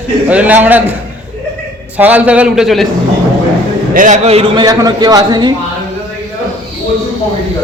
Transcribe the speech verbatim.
ওই জন্য আমরা সকাল সকাল উঠে চলে এসেছি। এ দেখো এই রুমে এখনো কেউ আসেনি।